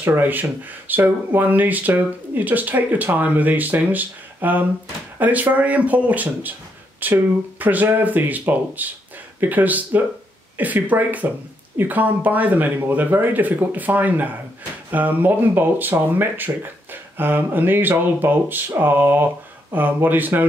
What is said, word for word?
restoration. So one needs to, you just take your time with these things, um, and it's very important to preserve these bolts, because the, if you break them, you can't buy them anymore. They're very difficult to find now. Uh, modern bolts are metric, um, and these old bolts are uh, what is known